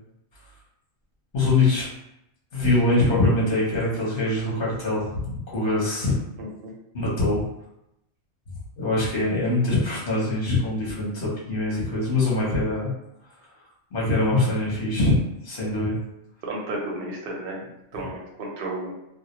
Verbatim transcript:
os únicos vilões propriamente aí, que eram aqueles gajos do quartel que o Gus Uhum. matou. Eu acho que é, é muitas personagens com diferentes opiniões e coisas, mas o Mike era, o Mike era uma personagem fixe, sem dúvida. Protagonistas, né? Estão contra o